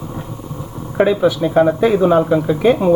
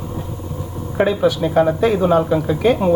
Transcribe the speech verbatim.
ಕಡೆ ಪ್ರಶ್ನೆ ಕಾಣುತ್ತೆ. ಇದು ನಾಲ್ಕು ಅಂಕಕ್ಕೆ